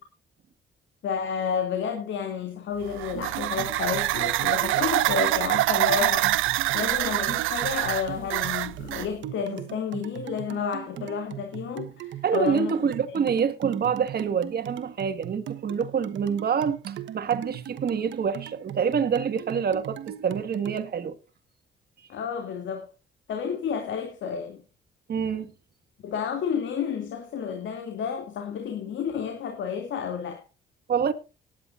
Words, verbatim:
فبجد يعني صحابي دول أحلى حاجة في حياتي، وبحبهم في حياتي عارفة اللي هو لازم لما أجيب حاجة أو مثلا جبت فستان جديد لازم أبعت لكل واحدة فيهم حلو أقول إن أنتم لهم كلكم نيتكم لبعض حلوة، دي أهم حاجة، إن أنتم كلكم من بعض محدش فيكم نيته وحشة، وتقريبا ده اللي بيخلي العلاقات تستمر النية الحلوة. اه بالظبط. طب انتي هسألك سؤال، امم بتعرفي منين ان الشخص اللي قدامك ده صاحبتك دي نيتها كويسة او لا؟ والله